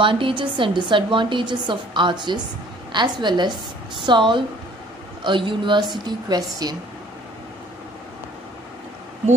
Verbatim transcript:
advantages and disadvantages of arches, as well as solve a university question.